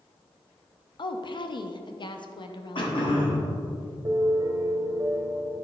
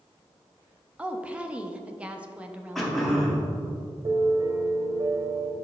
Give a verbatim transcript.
Oh, Patty! A gasp went around the room.